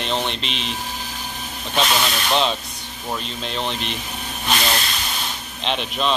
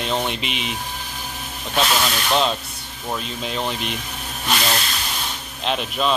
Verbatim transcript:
may only be a couple hundred bucks, or you may only be, you know, at a job